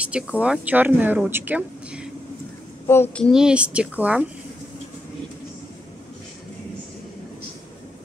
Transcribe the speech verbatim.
Стекло, черные ручки, полки не из стекла.